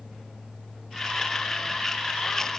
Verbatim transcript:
(no speech)